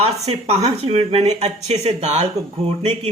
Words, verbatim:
चार से पाँच मिनट मैंने अच्छे से दाल को घोटने की